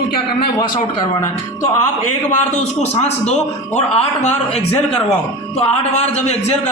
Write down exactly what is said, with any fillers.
क्या करना है, वॉश आउट करवाना है। तो आप एक बार तो उसको सांस दो और आठ बार एक्सेल करवाओ। तो आठ बार जब एक्सेल